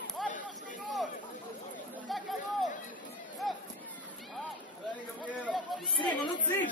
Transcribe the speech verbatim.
Сергей, молодцы!